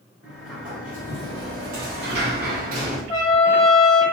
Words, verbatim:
(no speech)